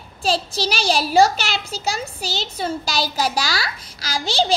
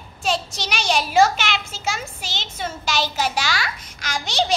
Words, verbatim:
తెచ్చిన yellow capsicum seeds ఉంటాయి కదా, అవి